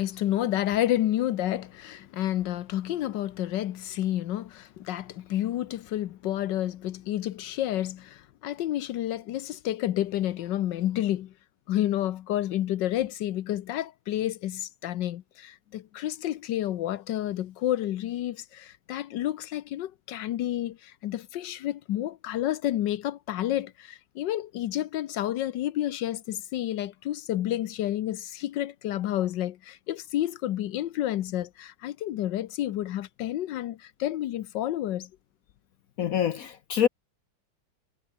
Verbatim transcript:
Nice to know that. I didn't knew that. And uh, talking about the Red Sea, you know, that beautiful borders which Egypt shares, I think we should let let's just take a dip in it, you know, mentally. You know, of course, into the Red Sea because that place is stunning. The crystal clear water, the coral reefs, that looks like, you know, candy, and the fish with more colors than makeup palette. Even Egypt and Saudi Arabia shares the sea like two siblings sharing a secret clubhouse. Like if seas could be influencers, I think the Red Sea would have ten, hun- ten million followers.